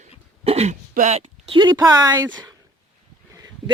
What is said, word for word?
But cutie pies.